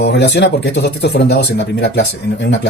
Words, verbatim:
relaciona porque estos dos textos fueron dados en la primera clase, en, en una clase.